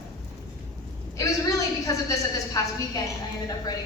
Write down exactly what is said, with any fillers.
It was really because of this that this past weekend I ended up writing